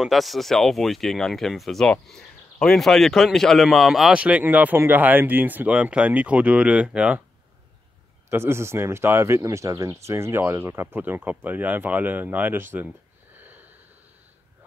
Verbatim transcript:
Und das ist ja auch, wo ich gegen ankämpfe. So, auf jeden Fall, ihr könnt mich alle mal am Arsch lecken da vom Geheimdienst mit eurem kleinen Mikrodödel, ja. Das ist es nämlich, daher weht nämlich der Wind. Deswegen sind die auch alle so kaputt im Kopf, weil die einfach alle neidisch sind.